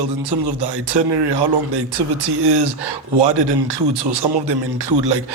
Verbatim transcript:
in terms of the itinerary, how long the activity is, what it includes. So some of them include like